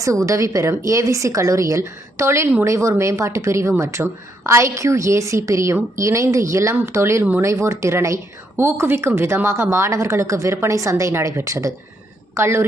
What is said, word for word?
அரசு உதவி பெறும் ஏவிசி கல்லூரியில் தொழில் முனைவோர் மேம்பாட்டு பிரிவு மற்றும் ஐக்யூஏசி பிரிவும் இணைந்து இளம் தொழில் முனைவோர் திறனை ஊக்குவிக்கும் விதமாக மாணவர்களுக்கு விற்பனை சந்தை நடைபெற்றது. கல்லூரி